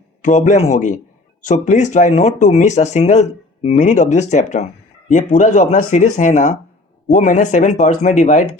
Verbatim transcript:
Problem होगी। So please try not to miss a single minute of this chapter. ये पूरा जो अपना सीरीज़ है ना वो मैंने सेवन पार्ट्स में डिवाइड